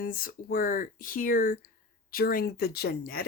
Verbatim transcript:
were here during the genetic